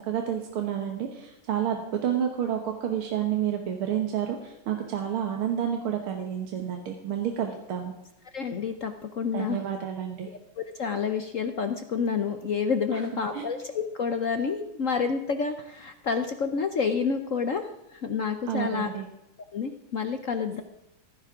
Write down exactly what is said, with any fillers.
చక్కగా తెలుసుకున్నానండి. చాలా అద్భుతంగా కూడా ఒక్కొక్క విషయాన్ని మీరు వివరించారు. నాకు చాలా ఆనందాన్ని కూడా కలిగించిందండి. మళ్ళీ కలుద్దాము. సరే అండి. తప్పకుండా. ధన్యవాదాలండి. నేను కూడా చాలా విషయాలు పంచుకున్నాను. ఏ విధమైన పాపాలు చేయకూడదని మరింతగా తలుచుకున్నా చెయ్యను కూడా. నాకు చాలా అవునండి. ఆనందంగా ఉంది. మళ్ళీ కలుద్దాం.